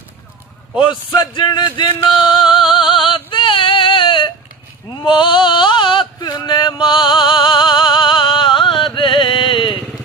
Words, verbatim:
ओ सजन जिना दे मौत ने मारे